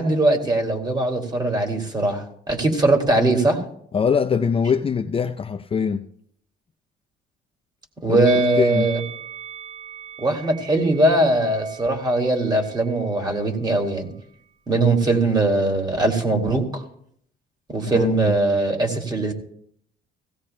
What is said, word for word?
دلوقتي يعني لو جه بقعد اتفرج عليه الصراحة، اكيد اتفرجت عليه صح؟ اه لا، ده بيموتني من الضحك حرفيا. ده بيقتلني. و... واحمد حلمي بقى الصراحة هي اللي افلامه عجبتني قوي يعني. منهم فيلم آه، الف مبروك، وفيلم اه. آه، اسف للإزعاج.